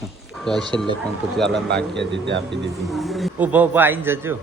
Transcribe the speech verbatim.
તો શલ્ય પણ પૂછી આલમ બાકી હતી તે આપી દીધી. ઉભો ઉભો આવીને જજો.